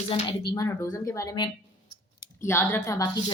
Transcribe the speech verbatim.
Erythema नोडोजम के बारे में याद रखना। बाकी